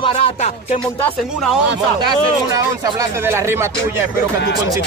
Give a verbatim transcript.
barata que montarse en una onza. Montarse en una onza, hablaste de la rima tuya, espero que tú consigas.